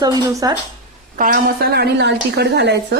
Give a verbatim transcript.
चवीनुसार काळा मसाला आणि लाल तिखट घालायचं.